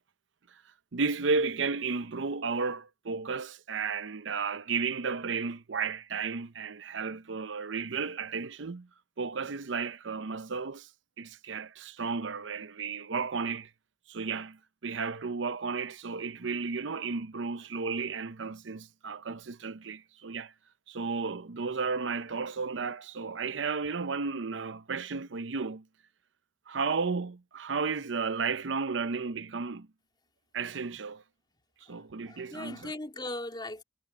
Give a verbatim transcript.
This way we can improve our focus and uh, giving the brain quiet time and help uh, rebuild attention. Focus is like uh, muscles, it's get stronger when we work on it. So yeah, we have to work on it so it will you know improve slowly and consist uh, consistently. So yeah, so those are my thoughts on that. So I have you know one uh, question for you. How how is uh, lifelong learning become essential? So could you please Yeah, I answer? think uh, like